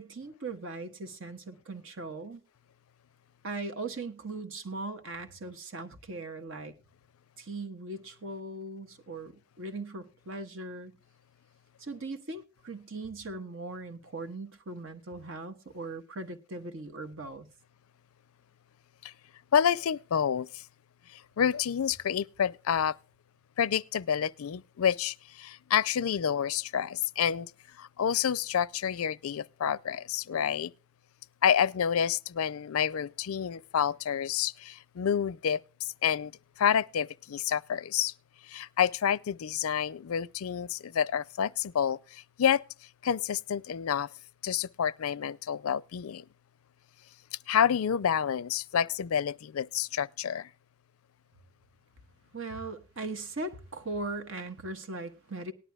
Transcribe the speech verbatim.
Routine provides a sense of control. I also include small acts of self care like tea rituals or reading for pleasure. So, do you think routines are more important for mental health or productivity or both? Well, I think both. Routines create pred- uh, predictability, which actually lowers stress and also structure your day of progress, right? I, I've noticed when my routine falters, mood dips, and productivity suffers. I try to design routines that are flexible yet consistent enough to support my mental well being. How do you balance flexibility with structure? Well, I set core anchors like meditation